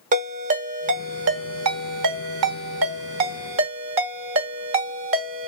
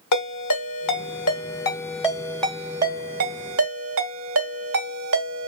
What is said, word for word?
(no speech)